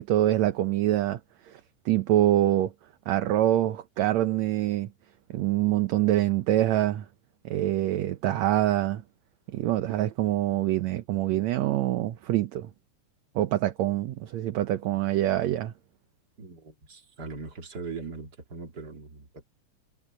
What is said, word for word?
todo es la comida tipo arroz, carne, un montón de lentejas, eh, tajada. Y bueno, tajada es como guineo, como guineo frito o patacón. No sé si patacón allá, allá. No, pues, a lo mejor se ha de llamar de otra forma, pero no.